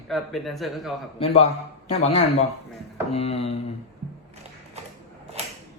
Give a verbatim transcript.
ก็เป็นแดนเซอร์ก็เก่าครับแม่นบ่แม่นบ่งานบ่แม่นครับอืม